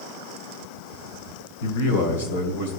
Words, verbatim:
You realize that it was